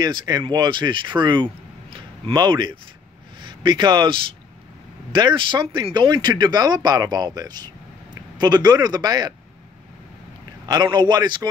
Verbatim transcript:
is and was his true motive, because there's something going to develop out of all this for the good or the bad. I don't know what it's going